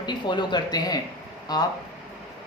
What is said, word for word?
follow करते हैं आप